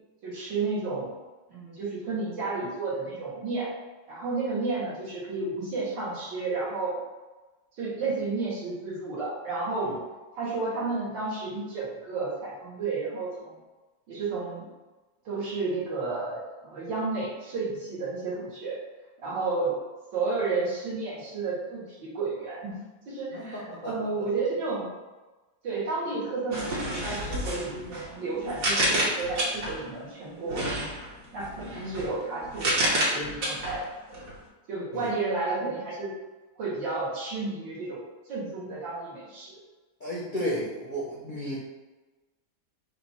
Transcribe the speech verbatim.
就吃那种，嗯，就是村民家里做的那种面，然后那个面呢，就是可以无限畅吃，然后就类似于面食自助了。然后嗯他说他们当时一整个采风队，然后从也是从都是那个呃央美摄影系的那些同学，然后所有人吃面吃的肚皮滚圆，就是呃，我觉得是这种对当地特色美食，它之所以能流传这么久，回来之所以能全国闻名，那肯定是有它特别大的一个地方在的。就外地人来了，肯定还是会比较痴迷于这种正宗的当地美食。哎，对我你